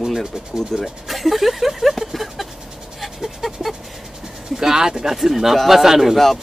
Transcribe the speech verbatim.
ಮೂರನೇ ಕೂದ್ರೆ ಕಾತ್ ಕಾತ್ ನಪ್ಪ ಸಾನು